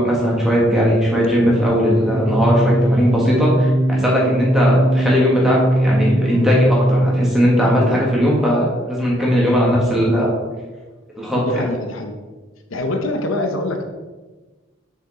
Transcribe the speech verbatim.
مثلًا شوية جري، شوية gym في أول النهار، شوية تمارين بسيطة، هيساعدك إن أنت تخلّي اليوم بتاعك يعني إنتاجي أكتر، هتحس إن أنت عملت حاجة في اليوم، فلازمًا نكمّل اليوم على نفس ال الخط دي يعني. حقيقة، دي حقيقة. دي حقيقة وغير كده أنا كمان عايز أقول لك